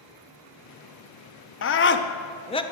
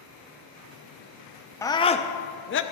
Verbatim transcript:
(no speech)